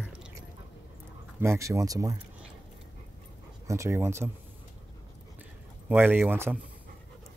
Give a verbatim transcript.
Max, you want some more? Hunter, you want some? Wiley, you want some?